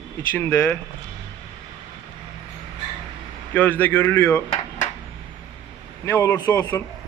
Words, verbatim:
içinde. Gözde görülüyor. Ne olursa olsun